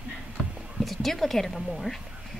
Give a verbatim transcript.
It's a duplicate of a morph.